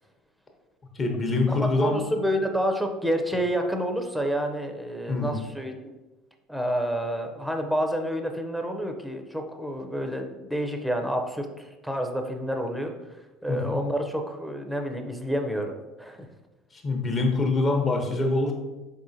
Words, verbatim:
Okey, bilim Ama kurgudan. konusu böyle daha çok gerçeğe yakın olursa yani e, nasıl Hmm. söyleyeyim? Ee, hani bazen öyle filmler oluyor ki çok e, böyle değişik yani absürt tarzda filmler oluyor. Hı Ee, hı. onları çok e, ne bileyim izleyemiyorum. Şimdi bilim kurgudan başlayacak olur